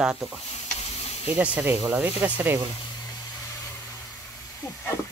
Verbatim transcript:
Ed è regola, vedete che si regola.